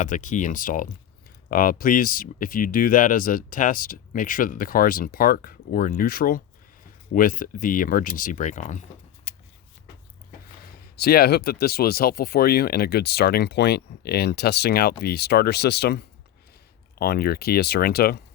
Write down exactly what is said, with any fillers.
have the key installed. Uh, please, if you do that as a test, make sure that the car is in park or neutral with the emergency brake on. So yeah, I hope that this was helpful for you and a good starting point in testing out the starter system on your Kia Sorento.